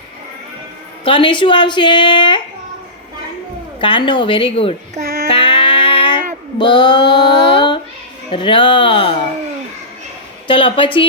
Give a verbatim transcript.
કને શું આવશે? કાનો. Very good. કા બ ર. ચલો પછી